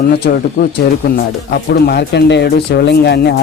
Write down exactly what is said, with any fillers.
ఉన్న చోటుకు చేరుకున్నాడు. అప్పుడు మార్కండేయుడు శివలింగాన్ని